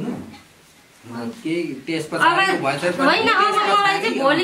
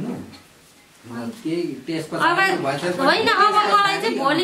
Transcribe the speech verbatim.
के त्यसपछि भन्छ होइन अब मलाई चाहिँ भोलि